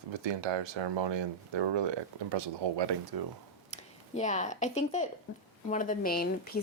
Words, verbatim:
with the entire ceremony, and they were really impressed with the whole wedding too. Yeah, I think that one of the main pieces